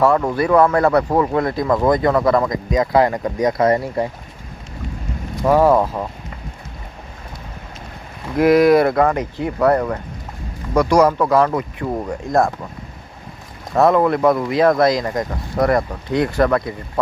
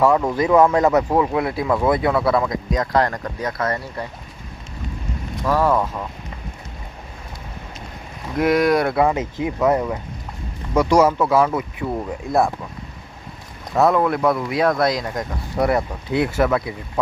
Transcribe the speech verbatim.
સાડું zero આમેલા ભાઈ ફૂલ ક્વોલિટીમાં જોઈજો, નકર આમાં કંઈક દેખાય નકર દેખાય નહીં કાંઈ. હા હા ગેર ગાંડી છી ભાઈ. હવે બધું આમ તો ગાંડું જ છું હવે. એલા પણ હાલો ઓલી બાજુ વ્યાજ આવીને કંઈક સરે તો ઠીક છે, બાકી